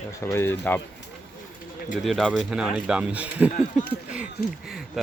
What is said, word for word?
সবাই ডাব, যদিও ডাব এখানে অনেক দামি।